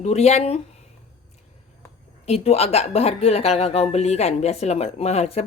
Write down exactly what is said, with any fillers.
Durian itu agak berharga lah kalau kawan-kawan beli kan. Biasalah mahal.